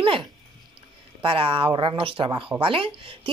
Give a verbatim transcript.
para ahorrarnos trabajo, ¿vale?